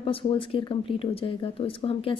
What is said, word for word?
पास whole square complete हो जाएगा। तो इसको हम क्या